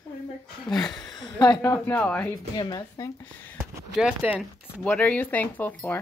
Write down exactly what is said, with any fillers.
I don't know. Are you P M S thing? Drifting. What are you thankful for?